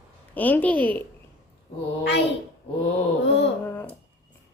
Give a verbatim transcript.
ఏంటి?